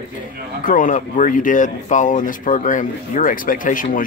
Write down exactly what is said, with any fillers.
Growing up where you did, following this program, your expectation was